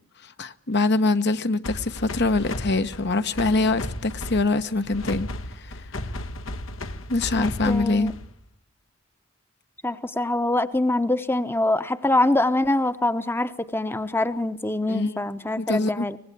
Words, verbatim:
بعد ما نزلت من التاكسي بفترة ما لقيتهاش، فمعرفش بقى هل هي وقعت في التاكسي ولا وقعت في مكان تاني. مش عارفة اعمل ايه. آه، مش عارفة الصراحة، هو اكيد ما عندوش يعني، هو حتى لو عنده امانة هو فمش عارفك يعني، او مش عارف انت مين، مم. فمش عارفة ده اللي يرجعها لك.